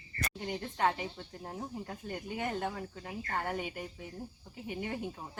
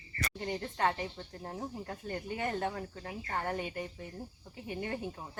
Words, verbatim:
నేనైతే స్టార్ట్ అయిపోతున్నాను. ఇంకా అసలు ఎర్లీగా వెళ్దాం అనుకున్నాను, చాలా లేట్ అయిపోయింది. ఓకే ఎనీవే ఇంకా